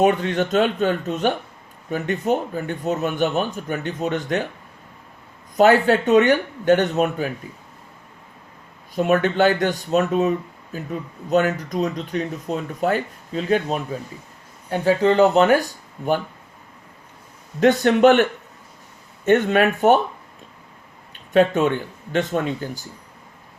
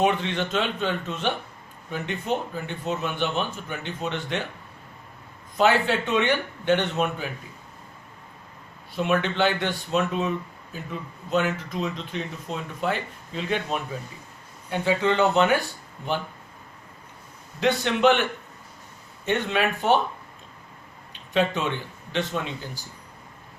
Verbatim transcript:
four threes are twelve, twelve twos are twenty-four, twenty-four ones are one, so twenty-four is there. five factorial, that is one hundred twenty. So multiply this one, two into one into two into three into four into five, you will get one hundred twenty. And factorial of one is one. This symbol is meant for factorial. This one you can see.